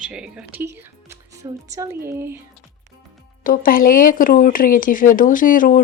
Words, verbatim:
जाएगा, ठीक है। सो चलिए, तो पहले एक रो उठ रही थी, फिर दूसरी रो